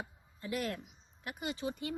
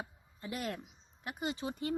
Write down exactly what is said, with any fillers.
อเดมก็คือชุดที่